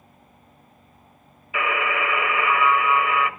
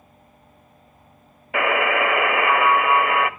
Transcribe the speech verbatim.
(no speech)